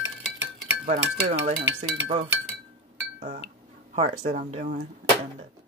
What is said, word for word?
But I'm still going to let him see both uh, hearts that I'm doing. And